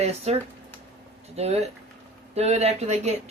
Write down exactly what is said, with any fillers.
faster to do it. Do it after they get